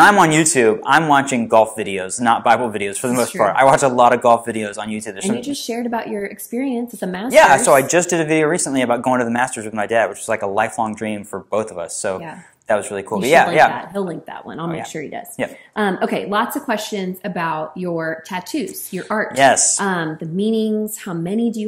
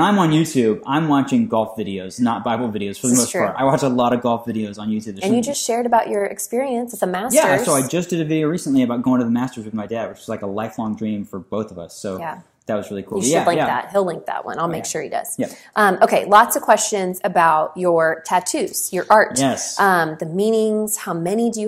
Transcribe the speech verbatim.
I'm on YouTube, I'm watching golf videos, not Bible videos for the most part. I watch a lot of golf videos on YouTube. There's and some... you just shared about your experience at the Masters. Yeah, so I just did a video recently about going to the Masters with my dad, which was like a lifelong dream for both of us. So yeah. that was really cool. You should yeah, link yeah. that. He'll link that one. I'll make yeah. sure he does. Yeah. Um, okay, lots of questions about your tattoos, your art. Yes. Um, the meanings, how many do you